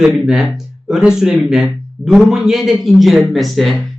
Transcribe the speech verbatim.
sürebilme, öne sürebilme, durumun yeniden incelenmesi,